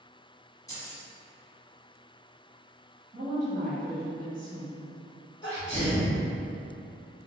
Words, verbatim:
No one drive fifty minutes soon.